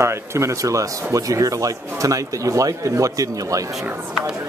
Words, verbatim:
All right, two minutes or less. What'd you hear to like tonight that you liked, and what didn't you like? Sure.